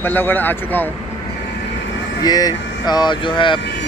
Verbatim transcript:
बल्लभगढ़ आ चुका हूँ। ये जो है